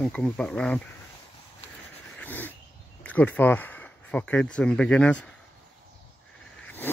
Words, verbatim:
and comes back round. It's good for for kids and beginners.